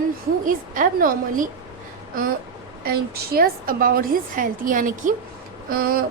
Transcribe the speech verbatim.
who is abnormally uh, anxious about his health, यानी कि